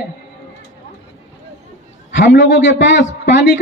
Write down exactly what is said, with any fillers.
हम लोगों के पास पानी